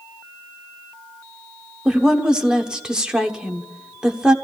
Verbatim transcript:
But what was left to strike him? The thunder